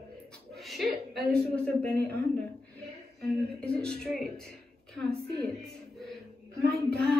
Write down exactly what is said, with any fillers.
Shit, at least it was to bend it under. And is it straight? Can't see it. My God.